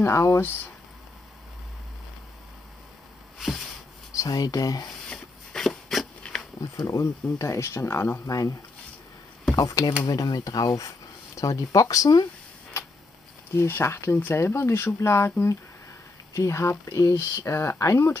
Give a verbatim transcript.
aus. Seite. Und von unten, da ist dann auch noch mein Aufkleber wieder mit drauf. So, die Boxen, die Schachteln selber, die Schubladen, die habe ich äh, einmotiviert.